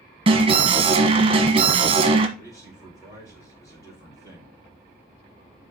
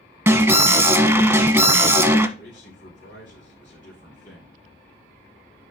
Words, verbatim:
Racing for prizes is a different thing.